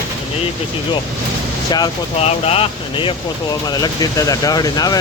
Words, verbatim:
અને એ પછી જો ચાર કોથો આવડા અને એક કોથો અમારે લગદીર દાદા ઢહડીને આવે